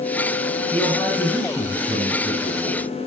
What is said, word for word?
Ihr beiden wisst, was ich meine.